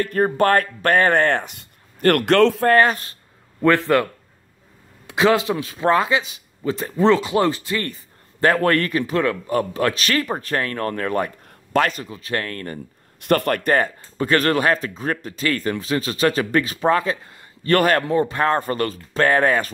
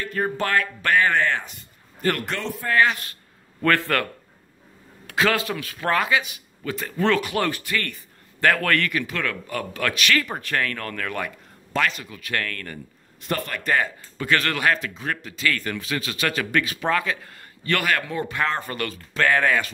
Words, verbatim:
make your bike badass. It'll go fast with the custom sprockets with the real close teeth. That way you can put a, a, a cheaper chain on there, like bicycle chain and stuff like that, because it'll have to grip the teeth. And since it's such a big sprocket, you'll have more power for those badass